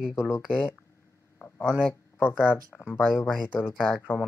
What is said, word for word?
এগুলোকে অনেক প্রকার বায়ুবাহিত রোগে আক্রমণ